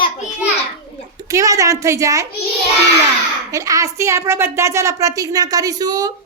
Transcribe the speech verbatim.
કેવા દાંત થઈ જાય? પીળા. એટલે આજથી આપણે બધા ચાલો પ્રતિજ્ઞા કરીશું.